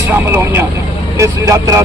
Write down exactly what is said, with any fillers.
ਸ਼ਾਮਲ ਹੋਈਆਂ। ਇਸ ਯਾਤਰਾ